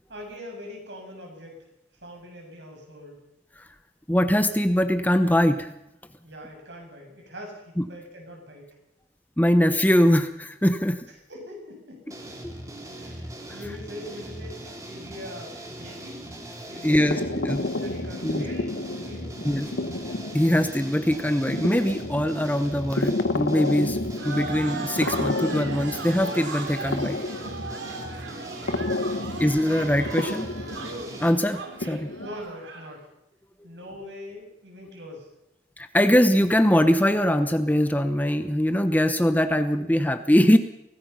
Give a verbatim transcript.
Again, a very common object found in every household. What has teeth but it can't bite? Yeah, it can't bite. It has teeth, but it cannot bite. My nephew. You will say, you will say maybe a baby, maybe Yes, yes, that he can't bite. Okay. yes. He has teeth, but he can't bite. Maybe all around the world, babies between six months to twelve months, they have teeth, but they can't bite. Is it the right question? Answer? Sorry. No, no, it's not. No way, even close. I guess you can modify your answer based on my, you know, guess so that I would be happy.